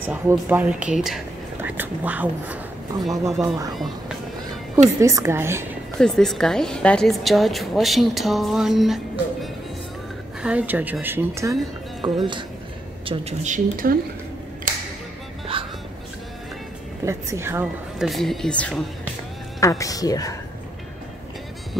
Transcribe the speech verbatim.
It's a whole barricade. But wow. Oh, wow, wow, wow, wow. Who's this guy? Who's this guy? That is George Washington. Hi, George Washington. Gold. George Washington. Let's see how the view is from up here.